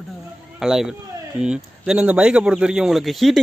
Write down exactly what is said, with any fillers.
நல்லா இருக்கு. ம் தென் இந்த பைக்கை பொறுத்த வரைக்கும் உங்களுக்கு ஹீட்டிங்